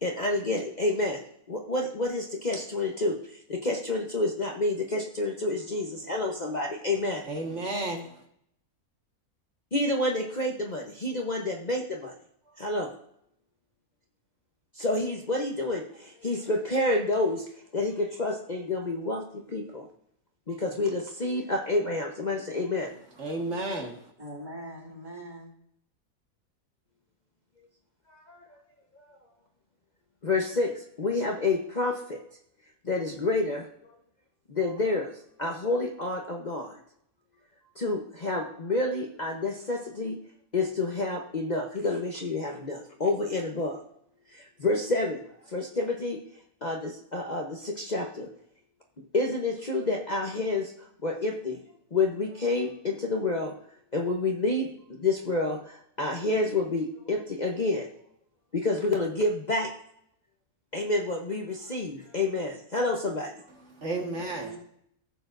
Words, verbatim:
And, and again, amen. What, what, what is the catch twenty-two? The catch twenty-two is not me. The catch twenty-two is Jesus. Hello, somebody. Amen. Amen. He the one that created the money. He the one that made the money. Hello. So he's, what he doing? He's preparing those that he can trust and going to be wealthy people. Because we're the seed of Abraham. Somebody say amen. Amen. Amen. Amen. Verse six, we have a prophet that is greater than theirs, a holy art of God. To have merely a necessity is to have enough. You're going to make sure you have enough, over and above. Verse seven, First Timothy, uh, this, uh, uh, the sixth chapter. Isn't it true that our hands were empty when we came into the world, and when we leave this world, our hands will be empty again, because we're going to give back, amen, what we receive. Amen. Hello, somebody. Amen.